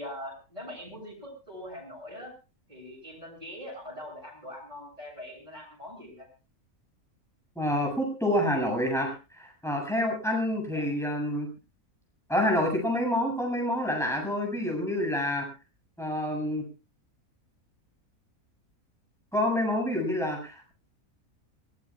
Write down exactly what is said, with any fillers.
À, nếu mà em muốn đi food tour Hà Nội á thì em nên ghé ở đâu để ăn đồ ăn ngon ta, vậy em nên ăn món gì ta? Ờ, Food tour Hà Nội hả? Ờ, theo anh thì ừm, ở Hà Nội thì có mấy món có mấy món lạ lạ thôi, ví dụ như là ờm, có mấy món ví dụ như là